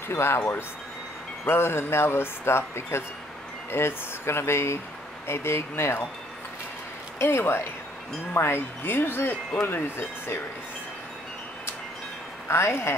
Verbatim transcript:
two hours rather than mail this stuff because it's going to be a big mail. Anyway, my Use It or Lose It series. I have